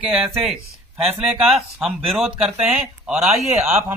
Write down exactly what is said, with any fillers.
के ऐसे फैसले का हम विरोध करते हैं। और आइए आप हम